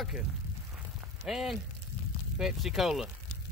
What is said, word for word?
vodka and Pepsi Cola.